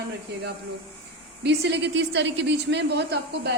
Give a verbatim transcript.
ध्यान रखिएगा आप लोग। बीस से लेकर तीस तारीख के बीच में बहुत आपको